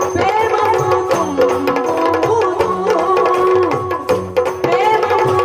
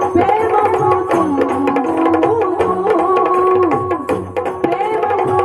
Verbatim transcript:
(no speech)